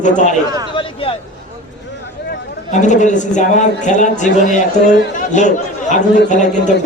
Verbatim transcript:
পারে। আমি তো বলেছি যে আমার খেলার জীবনে এত লোক হাডুডু খেলা কিন্তু